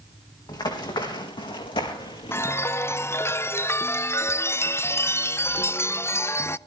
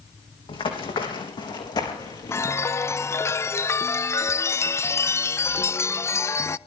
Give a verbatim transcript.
(no speech)